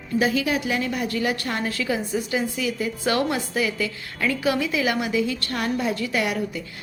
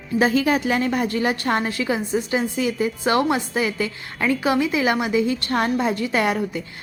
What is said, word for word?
दही घातल्याने भाजीला छान अशी कन्सिस्टन्सी येते, चव मस्त येते आणि कमी तेलामध्ये ही छान भाजी तयार होते।